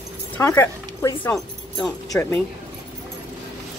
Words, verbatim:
Tonka, please don't, don't trip me.